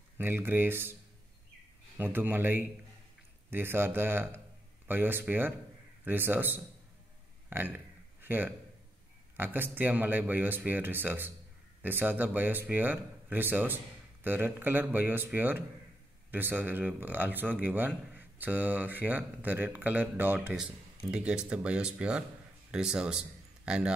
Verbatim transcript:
Nilgiris, Mudumalai. These are the biosphere reserves, and here Agastya Malai biosphere reserves. These are the biosphere reserves. The red color biosphere reserve also given. So here the red color dot is indicates the biosphere reserves, and